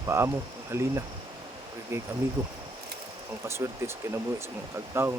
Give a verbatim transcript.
paamo, halina, kay amigo, ang paswerte sa kinabuhi sa mga tagtao.